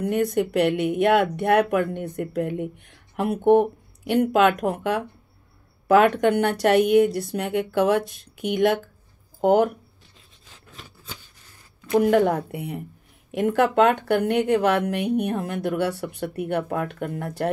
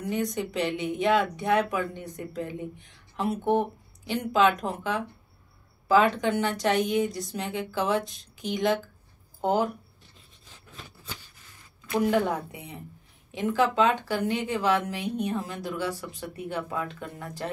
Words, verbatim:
पढ़ने से पहले या अध्याय पढ़ने से पहले हमको इन पाठों का पाठ करना चाहिए, जिसमें के कवच, कीलक और कुंडल आते हैं। इनका पाठ करने के बाद में ही हमें दुर्गा सप्तशती का पाठ करना चाहिए।